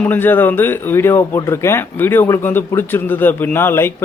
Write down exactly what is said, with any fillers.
முடிஞ்சதை வந்து வீடியோவை போட்டிருக்கேன். வீடியோ உங்களுக்கு வந்து பிடிச்சிருந்தது அப்படின்னா லைக்